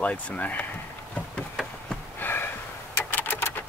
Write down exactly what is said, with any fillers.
Lights in there.